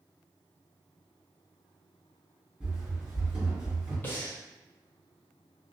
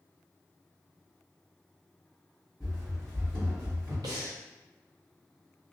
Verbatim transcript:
(no speech)